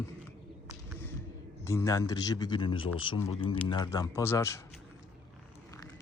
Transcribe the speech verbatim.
dinlendirici bir gününüz olsun. Bugün günlerden pazar.